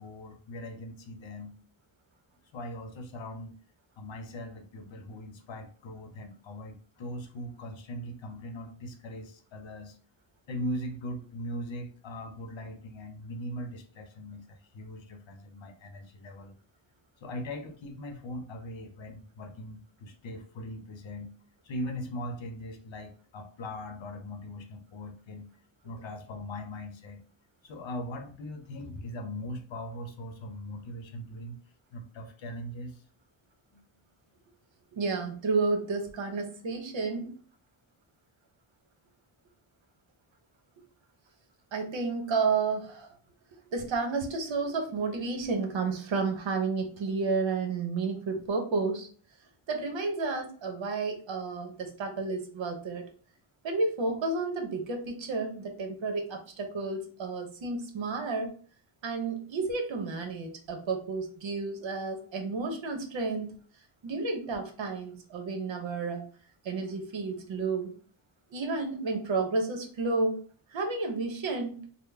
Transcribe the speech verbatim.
for where I can see them. So I also surround uh, myself with people who inspire growth and avoid those who constantly complain or discourage others. The music, good music, uh, good lighting, and minimal distraction makes a huge difference in my energy level. So I try to keep my phone away when working to stay fully present. So even small changes like a plant or a motivational quote can, you know, transform my mindset. So uh, what do you think is the most powerful source of motivation during, you know, tough challenges? Yeah, throughout this conversation, I think uh, the strongest source of motivation comes from having a clear and meaningful purpose that reminds us uh, why uh, the struggle is worth it. When we focus on the bigger picture, the temporary obstacles uh, seem smaller and easier to manage. A purpose gives us emotional strength during tough times uh, when our energy feels low. Even when progress is slow, having a vision